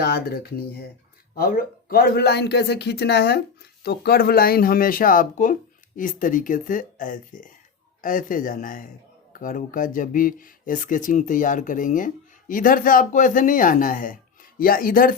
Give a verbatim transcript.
याद रखनी है। और कर्व लाइन कैसे खींचना है, तो कर्व लाइन हमेशा आपको इस तरीके से ऐसे ऐसे जाना है। कर्व का जब भी स्केचिंग तैयार करेंगे इधर से आपको ऐसे नहीं आना है, या इधर